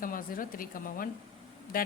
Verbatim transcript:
comma zero, three comma one.